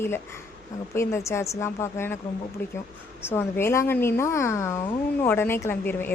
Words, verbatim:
இல்லை. அங்கே போய் இந்த சர்ச்லாம் பார்க்க எனக்கு ரொம்ப பிடிக்கும். ஸோ அந்த வேளாங்கண்ணின்னா இன்னும் உடனே கிளம்பிடுவேன்.